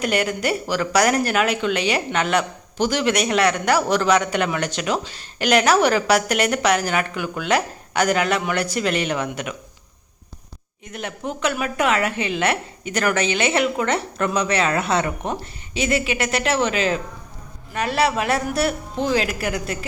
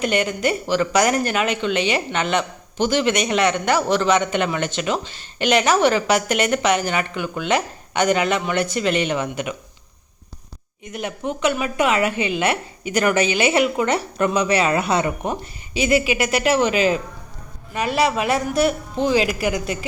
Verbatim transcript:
இருந்து ஒரு பதினஞ்சு நாளைக்குள்ளேயே நல்லா புது விதைகளாக இருந்தால் ஒரு வாரத்தில் முளைச்சிடும். இல்லைன்னா ஒரு பத்துலேருந்து பதினஞ்சு நாட்களுக்குள்ளே அது நல்லா முளைச்சி வெளியில் வந்துடும். இதில் பூக்கள் மட்டும் அழகு இல்லை, இதனோட இலைகள் கூட ரொம்பவே அழகாக இருக்கும். இது கிட்டத்தட்ட ஒரு நல்லா வளர்ந்து பூ எடுக்கிறதுக்கு